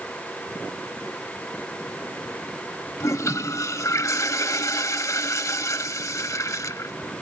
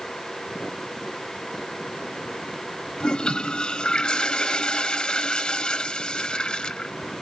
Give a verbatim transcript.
(no speech)